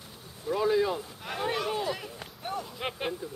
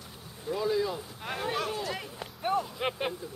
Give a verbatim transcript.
Bra Leon!